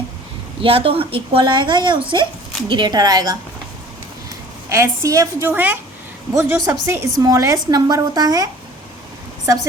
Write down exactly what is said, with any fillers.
या तो इक्वल आएगा या उससे ग्रेटर आएगा। एच सी एफ जो है वो जो सबसे स्मॉलेस्ट नंबर होता है, सबसे